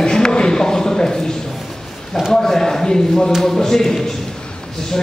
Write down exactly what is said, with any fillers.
Diciamo che il po' questo pezzo di storia. La cosa avviene in modo molto semplice.